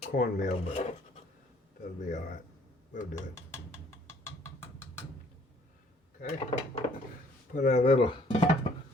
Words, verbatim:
cornmeal, but that'll be all right. We'll do it. Okay. Put our little